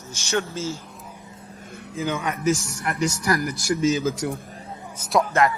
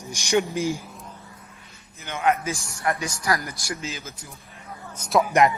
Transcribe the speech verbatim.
should be, you know, at this at this stand, it should be able to stop that.